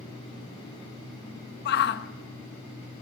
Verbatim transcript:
(no speech)